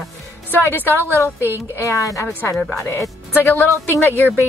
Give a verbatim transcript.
So I just got a little thing and I'm excited about it. It's like a little thing that your baby